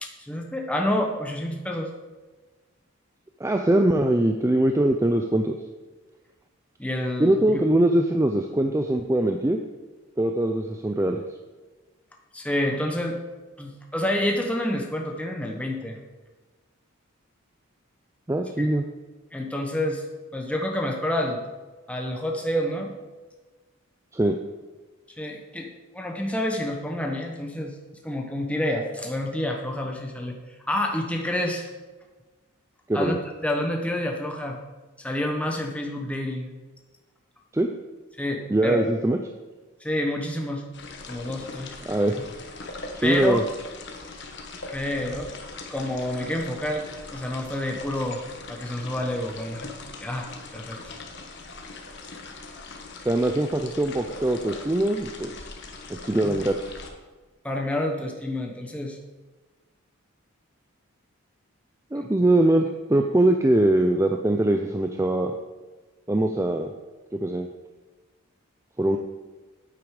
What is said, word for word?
¿Es este? Ah, no, ochocientos pesos. Ah, se arma y te digo, ahorita van a tener descuentos. Y Yo el. noto que algunas veces los descuentos son pura mentira, pero otras veces son reales. Sí, entonces. Pues, o sea, y estos están en descuento, tienen el veinte. Ah, sí, no. Entonces, pues yo creo que me espero al, al hot sale, ¿no? Sí. Sí, qui- bueno, quién sabe si los pongan, ¿eh? Entonces es como que un tira y a ver, un tira y afloja a ver si sale. Ah, ¿y qué crees? ¿Qué pasó? Hablando de, hablando de tira y afloja, salieron más en Facebook Dating. ¿Sí? Sí, ¿Ya pero, hiciste match? sí, muchísimos, como dos, tres. A ver. Sí, Pero, no. pero, como me quiero enfocar, o sea, no fue de puro para que se nos suba el ego, como que, ah, perfecto. La nación facilitó un poquito de autoestima y pues estuvieron gratis. Farmear autoestima, entonces, Ah, pues nada mal, pero puede que de repente le dices a una chava, vamos a, yo qué sé, por un